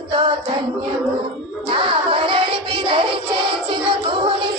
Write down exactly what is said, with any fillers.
ధన్యము నా వలడిపి దరిచేసిన భూని